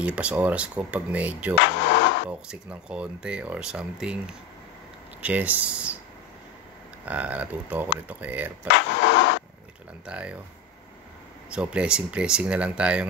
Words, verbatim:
Ilipas oras ko pag medyo toxic ng konti or something. Chess. Uh, natuto ako nito kay AirPods. Ito lang tayo. So, blessing-blessing na lang tayo